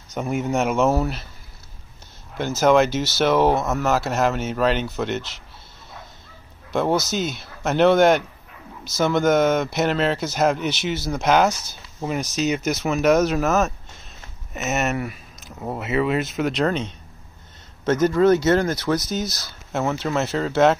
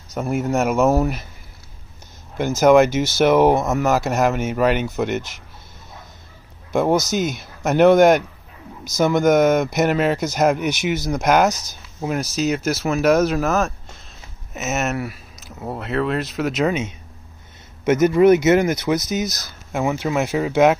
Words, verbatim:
So I'm leaving that alone. But until I do so, I'm not going to have any riding footage. But we'll see. I know that some of the Pan Americas have issues in the past. We're going to see if this one does or not. And well, here, here's for the journey. But I did really good in the twisties. I went through my favorite back